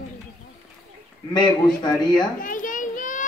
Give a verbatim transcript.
Me gustaría